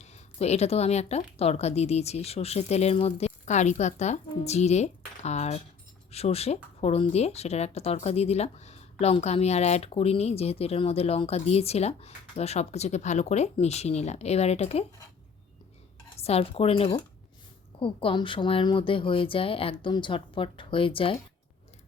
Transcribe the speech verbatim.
তো এটাতেও আমি একটা তড়কা দিয়ে দিয়েছি। সর্ষের তেলের মধ্যে কারি পাতা, জিরে আর সর্ষে ফোড়ন দিয়ে সেটার একটা তড়কা দিয়ে দিলাম। লঙ্কা আমি আর অ্যাড করিনি, যেহেতু এটার মধ্যে লঙ্কা দিয়েছিলাম। এবার সব কিছুকে ভালো করে মিশিয়ে নিলাম। এবার এটাকে সার্ভ করে নেব। খুব কম সময়ের মধ্যে হয়ে যায়, একদম ঝটপট হয়ে যায়।